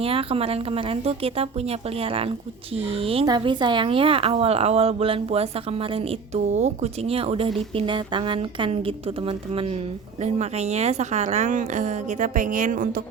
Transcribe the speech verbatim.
Ya, kemarin-kemarin tuh kita punya peliharaan kucing, tapi sayangnya awal-awal bulan puasa kemarin itu kucingnya udah dipindah tangankan gitu teman-teman. Dan makanya sekarang uh, kita pengen untuk